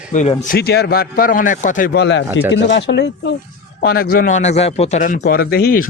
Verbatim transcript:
বুঝলেন, সিটিআর বাটপার অনেক কথাই বলে আর কি, কিন্তু আসলে তো অনেকজন অনেক জায়গায় প্রতারণ পরে দেখি